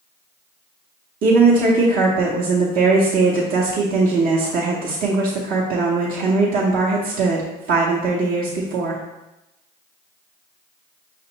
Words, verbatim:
Even the Turkey carpet was in the very stage of dusky dinginess that had distinguished the carpet on which Henry Dunbar had stood five and thirty years before.